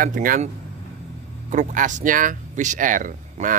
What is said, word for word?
dengan kruk asnya Wizz Air. Nah,